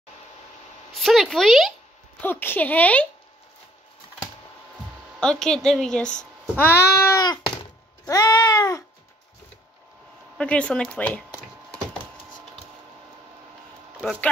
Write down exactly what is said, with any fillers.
Sonic Free? Okay. Okay, there he is. Ah! Ah! Okay, Sonic Free. Okay.